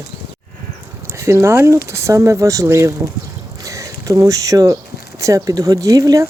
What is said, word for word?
фінальну та саме важливу, тому що ця підгодівля